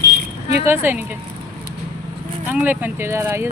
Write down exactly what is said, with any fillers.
हे कसं आहे नाही चांगलं आहे पण ते जरा